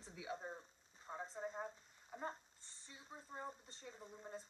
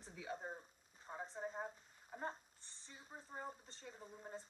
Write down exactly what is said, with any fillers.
of the other products that I have. I'm not super thrilled with the shade of the Luminous